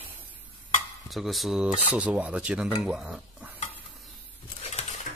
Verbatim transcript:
这个是四十瓦的节能灯管。